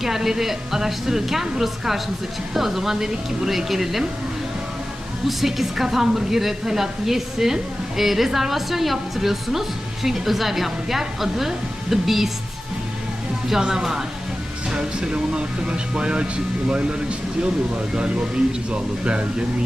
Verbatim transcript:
yerleri araştırırken burası karşımıza çıktı. O zaman dedik ki buraya gelelim. Bu sekiz kat hamburgeri Talat yesin. E, rezervasyon yaptırıyorsunuz. Çünkü özel bir hamburger. Adı The Beast. Canavar. Servis elemanı arkadaş bayağı olayları ciddiye alıyorlar galiba. Bir imzalı belge mi?